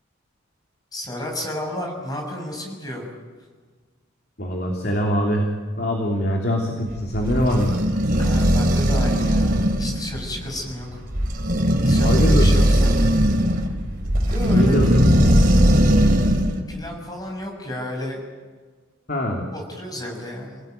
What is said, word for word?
Serhat selamlar. Ne yapıyorsun? Nasıl gidiyor? Vallahi selam abi. Ne yapalım ya? Can sıkıntı işte. Sende ne var ne yok? Ha, bende de aynı ya. Hiç dışarı çıkasım yok. Dışarıda bir şey Hayırdır? yok zaten. Yok öyle Hayırdır? plan falan yok ya. Öyle Ha. oturuyoruz evde yani.